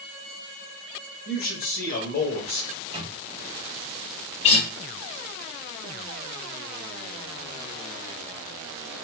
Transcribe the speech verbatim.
You should see a lord's.